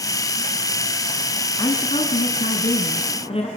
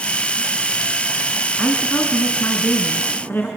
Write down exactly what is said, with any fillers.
I'm supposed to miss my business.